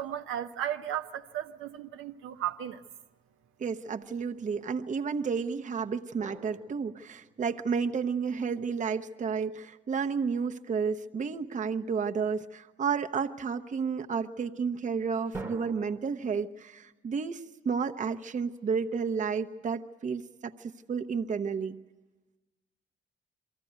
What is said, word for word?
Someone else's idea of success doesn't bring true happiness. Yes, absolutely. And even daily habits matter too, like maintaining a healthy lifestyle, learning new skills, being kind to others, or uh, talking or taking care of your mental health. These small actions build a life that feels successful internally.